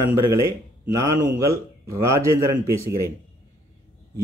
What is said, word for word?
நண்பர்களே, நான் உங்கள் ராஜேந்திரன் பேசுகிறேன்.